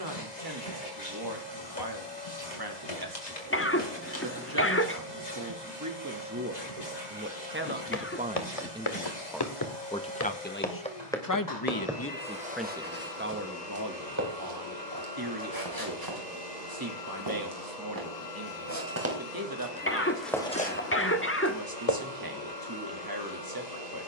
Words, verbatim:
not intended to reward violent, frantic escapades. Just shows frequent joy in what cannot be defined to intimate part or to calculation. I tried to read a beautifully printed scholarly volume on theory of faith received by mail this morning from England, but gave it up last. What's this entail? Two entirely separate questions.